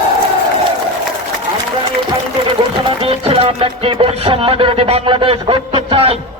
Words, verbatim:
আমরা এখান থেকে ঘোষণা দিয়েছিলাম একটি বৈষম্য বিরোধী বাংলাদেশ গড়তে চাই।